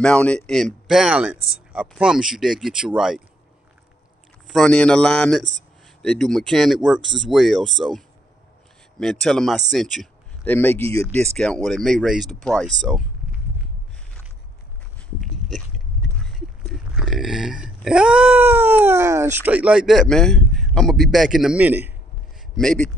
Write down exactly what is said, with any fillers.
mounted in balance. I promise you they'll get you right. Front end alignments, they do mechanic works as well. So, man, tell them I sent you. They may give you a discount or they may raise the price. So, ah, straight like that, man. I'm gonna be back in a minute. Maybe